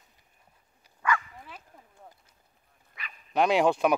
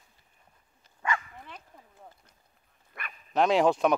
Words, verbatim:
Nämä meidän hostama